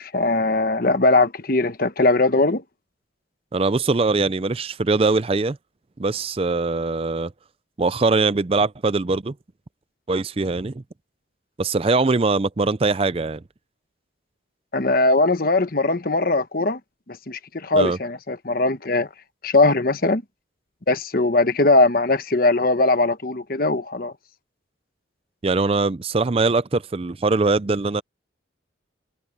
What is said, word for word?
آه لا، بلعب كتير. انت بتلعب رياضة برضه؟ انا بص والله يعني ماليش في الرياضه قوي الحقيقه. بس آه، مؤخرا يعني بقيت بلعب بادل برضو، كويس فيها يعني. بس الحقيقه عمري ما ما اتمرنت اي حاجه يعني. انا وانا صغير اتمرنت مرة كورة، بس مش كتير خالص اه. يعني، مثلا اتمرنت شهر مثلا بس. وبعد كده مع نفسي بقى، اللي هو بلعب على طول وكده وخلاص. يعني انا الصراحه ميال اكتر في الحوار الهوايات ده، اللي انا